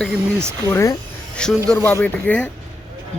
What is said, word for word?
এটাকে মিক্স করে সুন্দরভাবে এটাকে